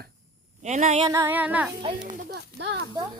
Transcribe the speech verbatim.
Yan na, yan na, yan na. Ay, daga, da.